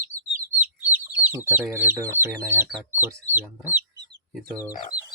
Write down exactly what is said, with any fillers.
ಈ ಥರ ಎರಡು ಟ್ರೇನ ಯಾಕೆ ಹಾಕಿ ತೋರಿಸಿದ್ವಿ ಅಂದರೆ ಇದು